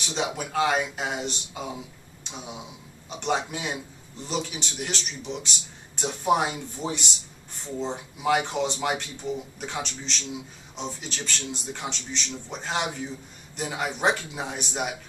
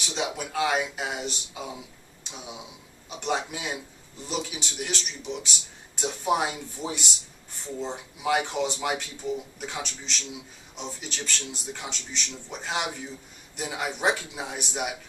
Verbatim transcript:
so that when I, as um, um, a black man, look into the history books to find voice for my cause, my people, the contribution of Egyptians, the contribution of what have you, then I recognize that